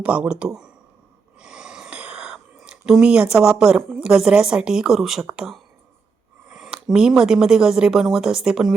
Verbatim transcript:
खूप आवडतो. तुम्ही याचा वापर गजऱ्यासाठीही करू शकता. मी मध्ये मध्ये गजरे बनवत असते, पण